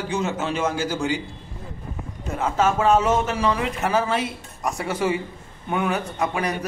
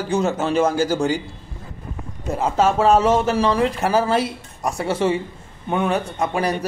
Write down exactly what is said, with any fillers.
घेऊ शकता, म्हणजे वांग्याचं भरीत. तर आता आपण आलो तर नॉनव्हेज खाणार नाही असं कसं होईल, म्हणूनच आपण यांचं